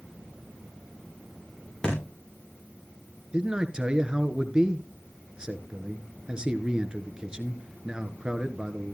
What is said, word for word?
"Didn't I tell you how it would be?" said Billy, as he re-entered the kitchen, now crowded by the